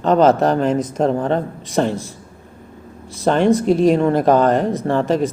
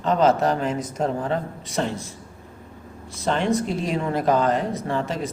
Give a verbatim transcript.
अब आता है मेन स्तर हमारा साइंस। साइंस के लिए इन्होंने कहा है स्नातक